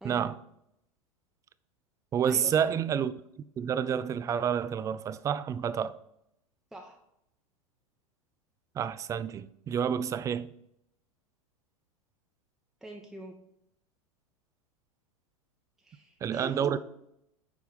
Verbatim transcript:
مم. نعم. هو ايوه صح. السائل الوحيد بدرجة الحرارة الغرفة، صح أم خطأ؟ صح. أحسنتي، جوابك صحيح. ثانك يو. الآن دورك.